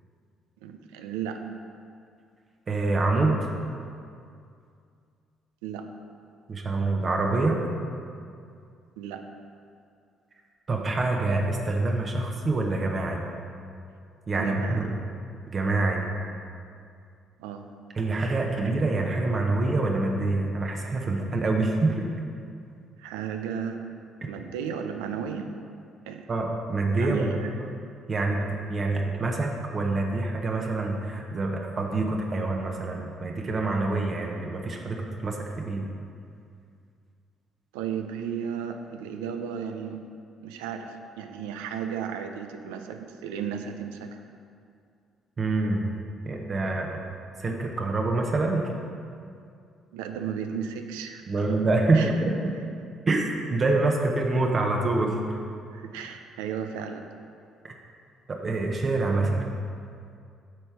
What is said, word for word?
لا. آه عمود. لا. مش عمود، عربية. لا. طب حاجة استخدامها شخصي ولا جماعي؟ يعني ممكن. جماعي. جماعي. اه. هي حاجة كبيرة، يعني حاجة معنوية ولا مادية؟ أنا حاسس إحنا في امتحان قوي. حاجة مادية ولا معنوية؟ آه، اه مادية ولا يعني يعني يعني تتمسك، ولا دي حاجة مثلا زي حديقة حيوان مثلا؟ ما هي دي كده معنوية، يعني ما فيش حديقة تتمسك في الإيد. طيب هي الإجابة يعني مش عارف، يعني هي حاجة عادي تتمسك، بس ليه الناس هتمسكها؟ امم ده سلك الكهرباء مثلا. لا، ده ما بيتمسكش. امال ده؟ ده اللي ماسكة فيه الموت على طول. أيوة فعلا. طب إيه، شارع مثلا؟